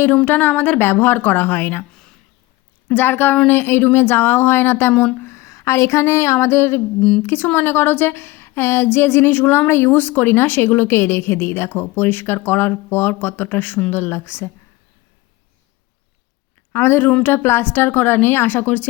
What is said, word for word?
এই রুমটা না আমাদের ব্যবহার করা হয় না, যার কারণে এই রুমে যাওয়াও হয় না তেমন। আর এখানে আমাদের কিছু মনে করো যে যে জিনিসগুলো আমরা ইউজ করি না সেগুলোকে রেখে দিই। দেখো পরিষ্কার করার পর কতটা সুন্দর লাগছে। আমাদের রুমটা প্লাস্টার করা নেই, আশা করছি